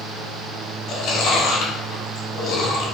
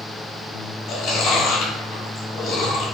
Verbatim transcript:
(no speech)